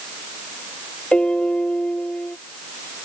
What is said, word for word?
(no speech)